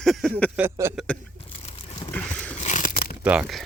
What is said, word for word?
Так.